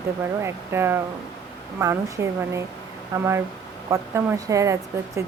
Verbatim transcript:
বলতে পারো একটা মানুষের মানে আমার কর্তামশাইয়ের আজকে হচ্ছে